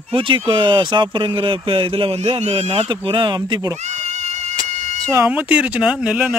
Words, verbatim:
பூச்சி சாப்பிட்றங்கிற இப்போ இதில் வந்து அந்த நாற்று பூரா அமுத்தி போடும். ஸோ அமுத்திருச்சுன்னா நெல்லை